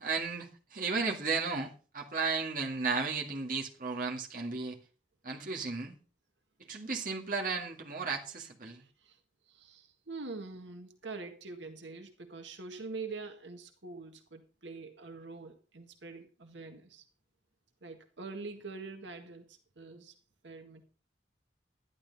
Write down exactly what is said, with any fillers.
And even if they know, applying and navigating these programs can be confusing, it should be simpler and more accessible. Hmm, correct, you can say it, because social media and schools could play a role in spreading awareness. Like early career guidance is very much.